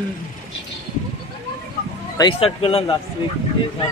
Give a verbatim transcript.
Kaya start ko lang last week.